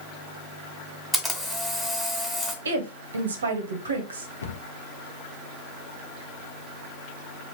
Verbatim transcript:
If, in spite of the pricks,